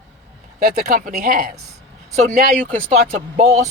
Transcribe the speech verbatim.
that the company has. So now you can start to boss